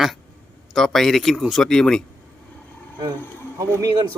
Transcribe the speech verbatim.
อ่ะต่อไปได้กินกุ้งสดดีบ่นี่เออเฮาบ่มีเงิน